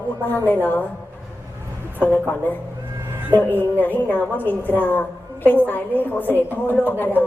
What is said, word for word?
พูดบ้างเลยเหรอฟังกันก่อนนะเราเองนะให้นามว่ามินตราเป็นสายเลือดของเสด็จพ่อโลกนารา